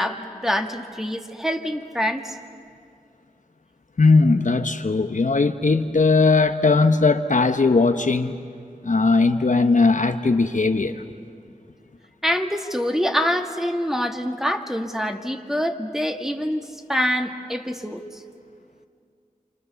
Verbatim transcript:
Up planting trees, helping friends. Hmm, that's true. You know, it, it uh, turns that passive watching uh, into an uh, active behavior. And the story arcs in modern cartoons are deeper, they even span episodes.